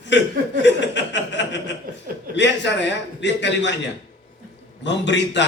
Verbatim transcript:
Lihat sana ya, lihat kalimatnya. Memberita